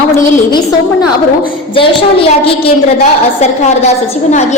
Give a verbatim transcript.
ಚುನಾವಣೆಯಲ್ಲಿ ವಿ ಸೋಮಣ್ಣ ಅವರು ಜಯಶಾಲಿಯಾಗಿ ಕೇಂದ್ರದ ಸರ್ಕಾರದ ಸಚಿವನಾಗಿ